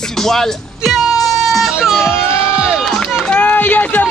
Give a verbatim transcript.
igual. ¡Tiempo!